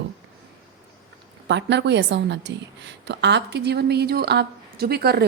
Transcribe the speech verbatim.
Partner कोई ऐसा होना चाहिए। तो आपके जीवन में ये जो आप जो भी कर रहे